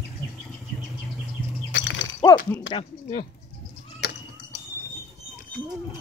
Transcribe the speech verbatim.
Oh,